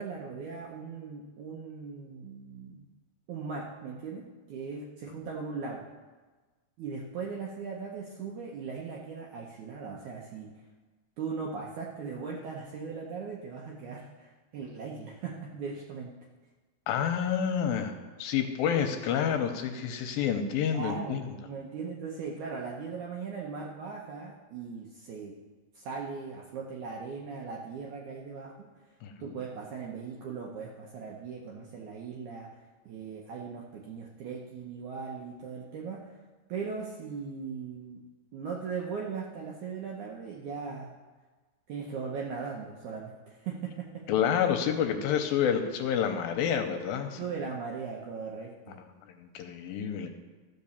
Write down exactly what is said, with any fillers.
la rodea un, un, un mar, ¿me entiendes? Que se junta con un lago. Y después de la seis de la tarde sube y la isla queda aislada. O sea, si tú no pasaste de vuelta a las seis de la tarde, te vas a quedar en la isla, derechamente. Ah, sí, pues, claro, sí, sí, sí, sí, entiendo, Claro, entiendo. ¿me entiendes? Entonces, claro, a las diez de la mañana el mar baja y se sale a flote la arena, la tierra que hay debajo. Tú puedes pasar en vehículo, puedes pasar a pie, conocer la isla, eh, hay unos pequeños trekking igual y todo el tema, pero si no te devuelves hasta las seis de la tarde, ya tienes que volver nadando solamente. Claro, sí, porque entonces sube, el- sube la marea, ¿verdad? Sube la marea, correcto. Ah, increíble.